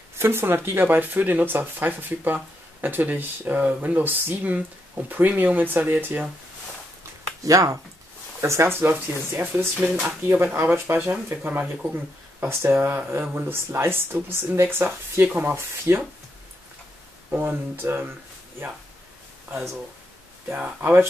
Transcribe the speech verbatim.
fünfhundert Gigabyte für den Nutzer frei verfügbar. Natürlich äh, Windows sieben und Premium installiert hier. Ja, das Ganze läuft hier sehr flüssig mit den acht Gigabyte Arbeitsspeicher. Wir können mal hier gucken, was der äh, Windows Leistungsindex sagt. vier Komma vier. Und ähm, ja, also der Arbeitsspeicher